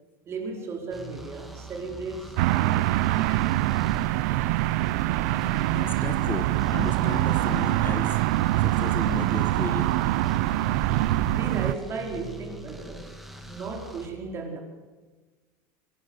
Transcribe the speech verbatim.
limit social media, celebrate. Step four. Understand that someone else's success is not your failure. We rise by lifting others, not pushing them down.